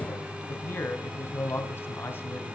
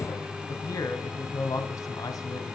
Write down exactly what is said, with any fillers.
But here, it is no longer some isolated